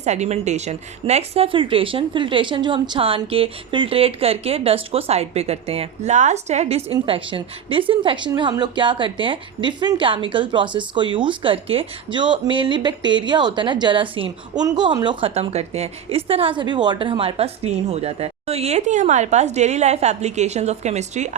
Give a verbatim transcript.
Sedimentation. Next है filtration. Filtration जो हम छान के फिल्ट्रेट करके डस्ट को साइड पे करते हैं। लास्ट है डिसइंफेक्शन। डिसइंफेक्शन में हम लोग क्या करते हैं, डिफरेंट केमिकल प्रोसेस को यूज़ करके जो मेनली बैक्टीरिया होता है ना, जरासीम, उनको हम लोग ख़त्म करते हैं। इस तरह से भी वाटर हमारे पास क्लीन हो जाता है। तो ये थी हमारे पास daily life applications of chemistry.